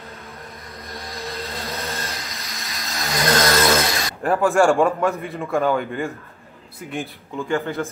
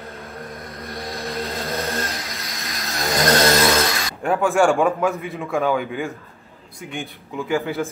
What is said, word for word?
É, rapaziada, bora para mais um vídeo no canal aí, beleza? Seguinte, coloquei a frente da